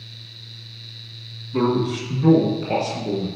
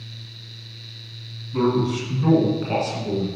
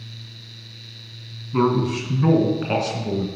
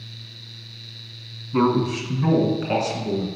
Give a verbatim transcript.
There is no possible